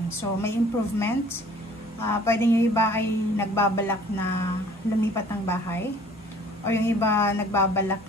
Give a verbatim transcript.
So, may improvement. Uh, pwede yung iba ay nagbabalak na lumipat ng bahay. O yung iba nagbabalak